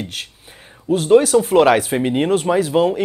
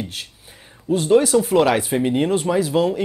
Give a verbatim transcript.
Os dois são florais femininos, mas vão em